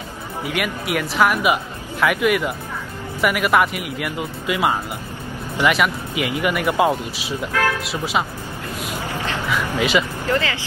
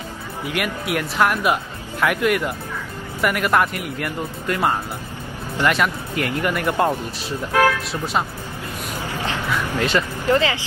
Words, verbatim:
里边点餐的、排队的，在那个大厅里边都堆满了。本来想点一个那个爆肚吃的，吃不上，没事。有点。